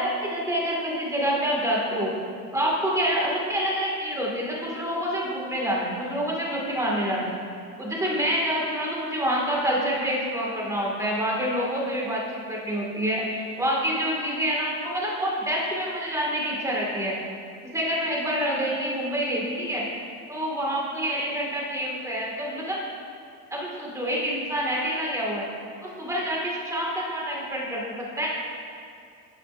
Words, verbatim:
ऐसी जैसे अगर किसी जगह पे आप जाते हो, तो आपको क्या है सबकी अलग-अलग नीड होती है। जैसे कुछ लोगों को सिर्फ घूमने जाना है, कुछ लोगों को सिर्फ मूर्ति मारने जाना है। तो जैसे मैं जाती हूँ ना, तो मुझे वहाँ का कल्चर भी एक्सप्लोर करना होता है, वहाँ के लोगों से भी बातचीत करनी होती है, वहाँ की जो चीज़ें हैं ना, तो मतलब बहुत डेप्थ में मुझे जानने की इच्छा रहती है। जैसे अगर मैं एक बार गई थी, मुंबई गई थी, ठीक है? तो वहाँ पे एलिफेंटा केव्स है, तो मतलब अब सोचो एक इंसान है, कितना क्या हुआ है, वो सुबह जाके शाम तक वहाँ टाइम स्पेंड कर सकता है।